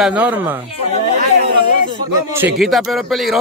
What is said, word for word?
La norma. Chiquita pero es peligrosa.